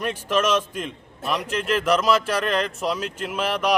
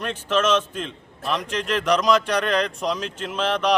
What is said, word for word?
धार्मिक स्थळं असतील, आमचे जे धर्माचार्य आहेत स्वामी चिन्मयादास